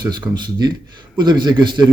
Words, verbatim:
söz konusu değil. Bu da bize gösteriyor